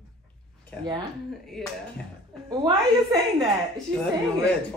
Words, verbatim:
Cat. Yeah? Yeah. Cat. Why are you saying that? She's saying it.